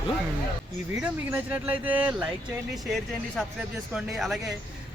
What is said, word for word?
ఈ వీడియో మీకు నచ్చినట్లయితే లైక్ చేయండి, షేర్ చేయండి, సబ్స్క్రైబ్ చేసుకోండి. అలాగే